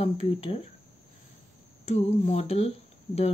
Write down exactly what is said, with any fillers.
computer to model the